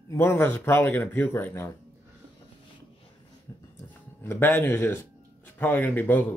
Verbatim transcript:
One of us is probably going to puke right now. The bad news is, it's probably going to be both of us.